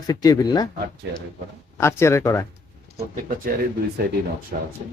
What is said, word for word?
fit table না আট চেয়ারের করা আট চেয়ারের করা প্রত্যেকটা চেয়ারে দুই সাইডে নকশা আছে